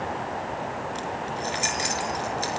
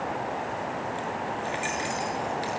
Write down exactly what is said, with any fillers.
(no speech)